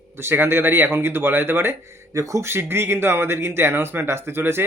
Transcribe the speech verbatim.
তো সেখান থেকে দাঁড়িয়ে এখন কিন্তু বলা যেতে পারে যে খুব শীঘ্রই কিন্তু আমাদের কিন্তু অ্যানাউন্সমেন্ট আসতে চলেছে